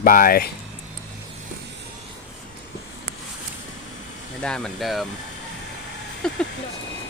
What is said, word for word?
บายไม่ได้เหมือนเดิม